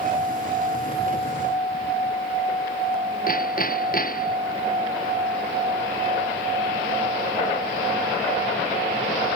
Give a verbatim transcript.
(no speech)